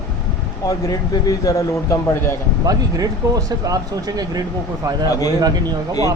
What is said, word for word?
और ग्रिड पे भी ज़रा लोड कम पड़ जाएगा। बाकी ग्रिड को सिर्फ आप सोचेंगे ग्रिड को कोई फ़ायदा होगा कि नहीं होगा, वो